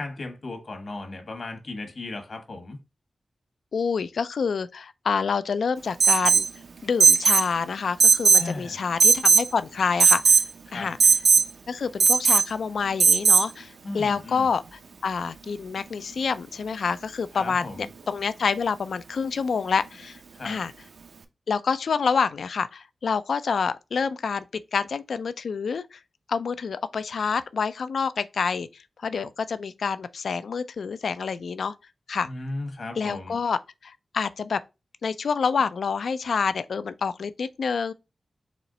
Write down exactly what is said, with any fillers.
การเตรียมตัวก่อนนอนเนี่ยประมาณกี่นาทีเหรอครับผม? อุ๊ย ก็คือ อ่า เราจะเริ่มจากการดื่มชานะคะ ก็คือมันอจะมีชา าที่ทำให้ผ่อนคลายอะค่ะ อคา รับ ก็คือเป็นพวกชาแคโมไมล์ อย่างงี้เนาะ อืแล้วก็ ม ๆ อ่า กินแมกนีเซียม ใช่ไหมคะ ก็คือครปรัะมาณเนี่ย บผม ตรงเนี้ยใช้เวลาประมาณ ครึ่ง ชั่วโมงแล้ว ครอัา บ แล้วก็ช่วงระหว่างเนี้ยค่ะ เราก็จะเริ่มการปิดการแจ้งเตือนมือถือ เอามือถือออกไปชาร์จไว้ข้างนอกไกล ๆ เพราะเดี๋ยวก็จะมีการแบบแสงมือถือ แสงอะไรอย่างงี้เนาะ ค่ะ อืม ครับแลผ้วม ก็อาจจะแบบในช่วงระหว่างรอให้ชาเนี่ย เออ มันออกฤทธิ์นิดหนึ่ง